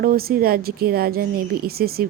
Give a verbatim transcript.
पड़ोसी राज्य के राजा ने भी इसे स्वीकार